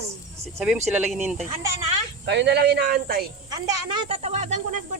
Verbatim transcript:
Sabi mo sila lang hinihintay. Handa na? Kayo na lang inaantay. Handa na, tatawagan ko na